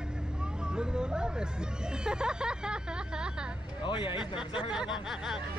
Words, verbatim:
Look at the love. Oh yeah, he's nervous. I heard that long.